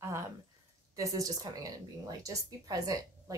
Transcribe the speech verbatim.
Um, this is just coming in and being like, just be present. Like,